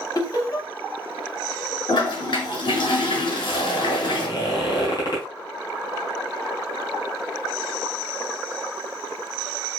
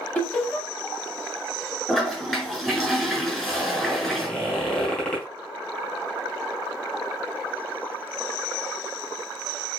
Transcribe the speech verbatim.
(no speech)